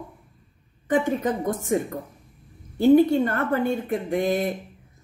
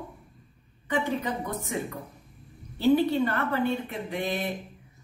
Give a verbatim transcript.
கத்திரிக்காய் கொசு இருக்கும். இன்னைக்கு நான் பண்ணியிருக்கிறது